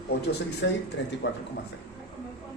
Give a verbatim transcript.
ocho seis seis, tres cuatro coma seis.